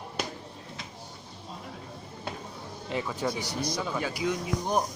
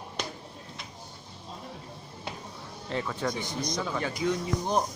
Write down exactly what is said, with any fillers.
えー、こちらで新野家牛乳を